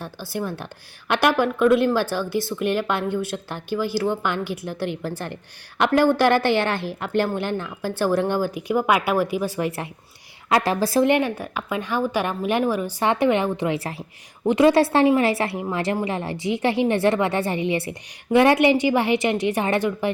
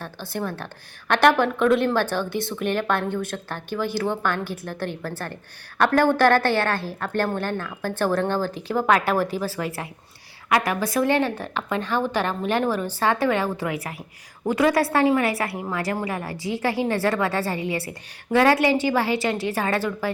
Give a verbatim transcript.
असे म्हणतात. आता आपण कडुलिंबाचं अगदी सुकलेलं पान घेऊ शकता किंवा हिरवं पान घेतलं तरी पण चालेल. आपला उतारा तयार आहे. आपल्या मुलांना आपण चौरंगावरती किंवा पाटावरती बसवायचं आहे. आता बसवल्यानंतर आपण हा उतारा मुलांवरून सात वेळा उतरवायचा आहे. उतरत असताना म्हणायचं आहे, माझ्या मुलाला जी काही नजरबाधा झालेली असेल, घरातल्यांची, बाहेरच्यांची, झाडाझुडपांची